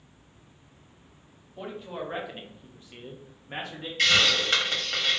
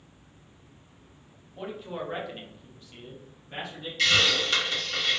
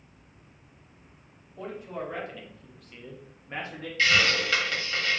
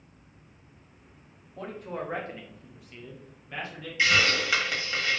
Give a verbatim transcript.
According to our reckoning, he proceeded, Master Dick...